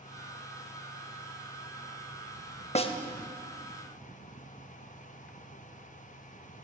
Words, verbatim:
(no speech)